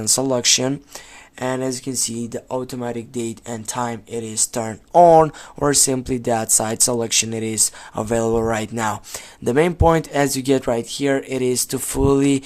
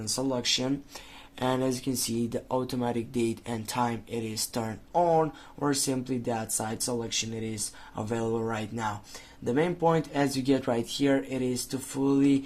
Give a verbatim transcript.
selection, and as you can see, the automatic date and time, it is turned on, or simply that site selection, it is available right now. The main point, as you get right here, it is to fully